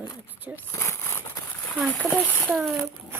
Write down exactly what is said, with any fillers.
açacağız. Arkadaşlar